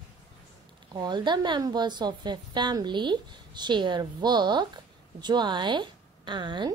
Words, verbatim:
All the members of a family share work, joy, and